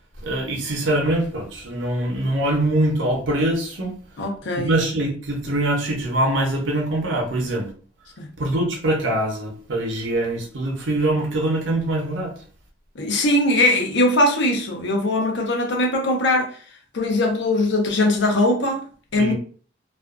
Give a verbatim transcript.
Uh, e sinceramente, pronto, não, não olho muito ao preço, Ok. mas sei que determinados sítios vale mais a pena comprar. Por exemplo, produtos para casa, para higiene, isso tudo, eu prefiro ir ao Mercadona que é muito mais barato. Sim, é- eu faço isso. Eu vou ao Mercadona também para comprar, por exemplo, os detergentes da roupa. É Sim.